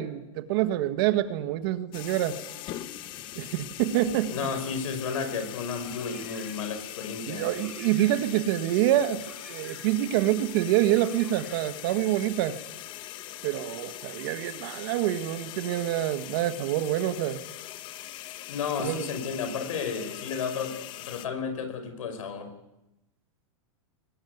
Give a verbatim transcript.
te pones a venderla, como dice esta señora. No, sí, se suena que fue una muy, muy mala experiencia. Y, y fíjate que se veía, eh, físicamente se veía bien la pizza, está, está muy bonita. Pero sabía bien mala, güey, no tenía nada, nada de sabor bueno, o sea. No, sí se entiende, aparte sí le da otro, totalmente otro tipo de sabor.